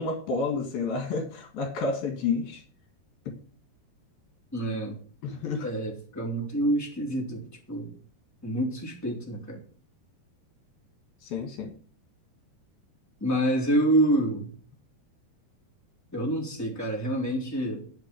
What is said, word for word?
uma polo, sei lá, uma calça jeans. É, é, fica muito esquisito, tipo, muito suspeito, né, cara? Sim, sim. Mas eu. Eu não sei, cara. Realmente,